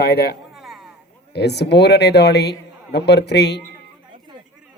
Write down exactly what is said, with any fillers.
ಇದೆ. ಎಸ್ ಮೂರನೇ ದಾಳಿ ನಂಬರ್ ತ್ರೀ